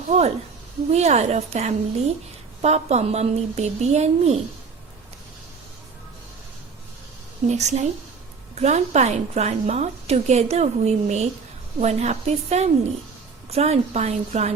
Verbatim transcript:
all. We are a family, Papa, Mummy, baby and me. Next line. Grandpa and Grandma, together we make one happy family. Grandpa and Grandma